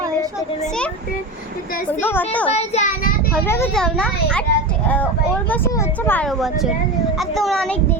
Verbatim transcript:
ওর বছর হচ্ছে বারো বছর আর তোমরা অনেক